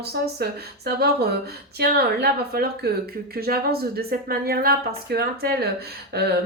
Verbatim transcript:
Dans le sens, euh, savoir, euh, tiens, là, va falloir que, que, que j'avance de, de cette manière-là, parce qu'un tel... Euh,